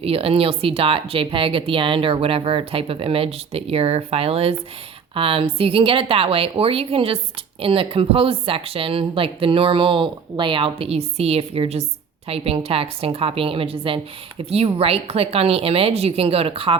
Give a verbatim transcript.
and you'll see .jpeg at the end or whatever type of image that your file is. Um, so you can get it that way, or you can just, in the compose section, like the normal layout that you see if you're just typing text and copying images in, if you right click on the image, you can go to copy